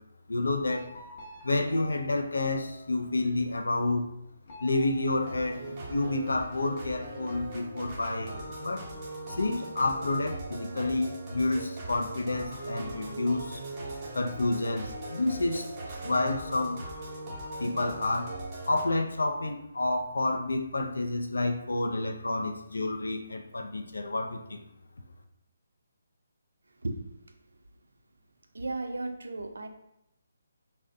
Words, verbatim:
You know that when you enter cash, you feel the amount leaving your hand. You become more careful before buying. But seeing a product physically builds confidence and reduces confusion. This is why some people are offline shopping or for big purchases like phone, electronics, jewelry, and furniture. What do you think? Yeah, you're true. I